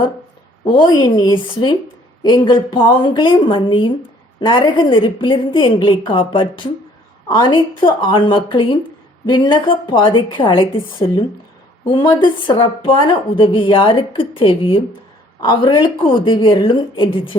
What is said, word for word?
ஓ என் இயேசுவே, எங்கள் பாவங்களை மன்னியும், நரக நெருப்பிலிருந்து எங்களை காப்பாற்றும், அனைத்து ஆண் மக்களையும் விண்ணக பாதைக்கு அழைத்து செல்லும். உமது சிறப்பான உதவி யாருக்கு தேவையும் அவர்களுக்கு உதவி அருளும் என்று